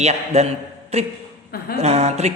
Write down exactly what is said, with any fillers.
kiat dan trik uh, trik